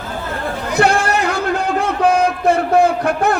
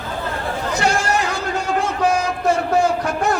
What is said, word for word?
चाहे हम लोगों को कर दो खत्म,